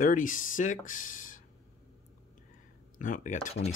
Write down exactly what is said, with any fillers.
thirty-six. No, we got twenty.